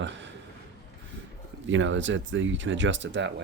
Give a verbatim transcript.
you know, it's, it's, you can adjust it that way.